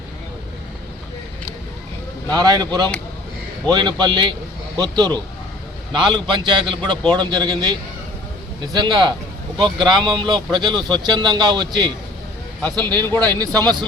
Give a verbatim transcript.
నారాయణపురం, బోయినపల్లి, కొత్తూరు నాలుగు పంచాయతీలు కూడా పోవడం జరిగింది. నిజంగా ఒక్కొక్క గ్రామంలో ప్రజలు స్వచ్ఛందంగా వచ్చి అసలు నేను కూడా ఎన్ని సమస్యలు